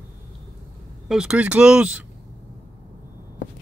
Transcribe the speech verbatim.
That was crazy close.